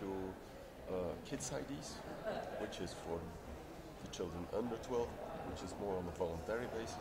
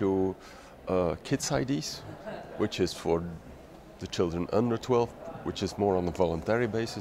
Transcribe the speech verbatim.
to uh, Kids I Ds, which is for the children under twelve, which is more on a voluntary basis.